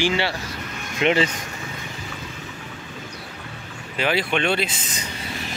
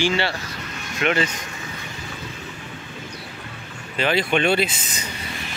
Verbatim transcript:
Linda, flores de varios colores.